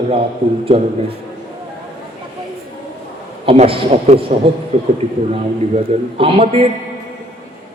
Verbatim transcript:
আকুল চরণে আমার শত সহস্র কোটি প্রণাম নিবেদন। আমাদের